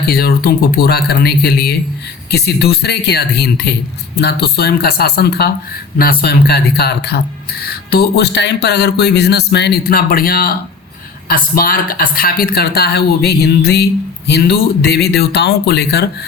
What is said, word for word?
की ज़रूरतों को पूरा करने के लिए किसी दूसरे के अधीन थे, ना तो स्वयं का शासन था ना स्वयं का अधिकार था। तो उस टाइम पर अगर कोई बिजनेसमैन इतना बढ़िया स्मारक स्थापित करता है, वो भी हिंदी हिंदू देवी देवताओं को लेकर,